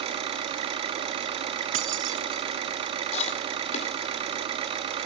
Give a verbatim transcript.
(no speech)